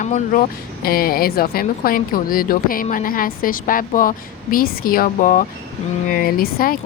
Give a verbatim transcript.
همون رو اضافه میکنیم که حدود دو پیمانه هستش. بعد با بیسک یا با لیسک